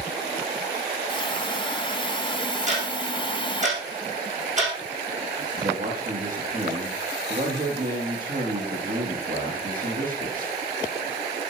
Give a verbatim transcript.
So watch them disappear. Go ahead and turn the delivery flash with some biscuits.